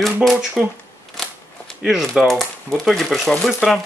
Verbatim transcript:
из булочку и ждал. В итоге пришла быстро.